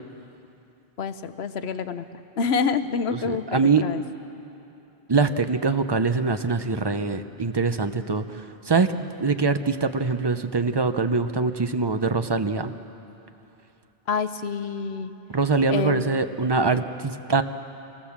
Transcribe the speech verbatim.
Puede ser, puede ser que le conozca. Tengo que Entonces, a buscar otra vez. mí las técnicas vocales se me hacen así re interesantes todo. ¿Sabes de qué artista, por ejemplo, de su técnica vocal me gusta muchísimo? De Rosalía. Ay, sí. Rosalía me Eh, parece una artista